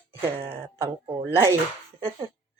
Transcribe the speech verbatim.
uh, pangkulay.